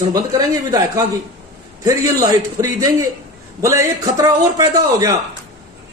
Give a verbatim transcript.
बंद करेंगे विधायकों की, फिर ये लाइट फ्री देंगे। बोले एक खतरा और पैदा हो गया,